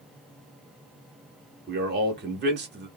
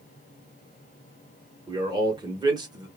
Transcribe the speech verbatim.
We are all convinced